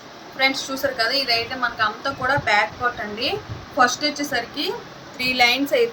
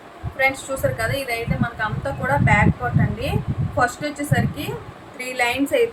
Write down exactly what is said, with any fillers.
Friends చూసారు కదా, ఇదైతే మనకు అంతా కూడా బ్యాక్ పార్ట్ అండి. ఫస్ట్ వచ్చేసరికి త్రీ లైన్స్ అయితే